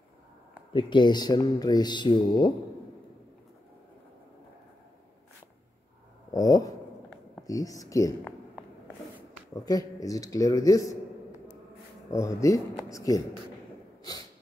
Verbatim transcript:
multiplication ratio of the scale. Okay, is it clear with this? Of the scale.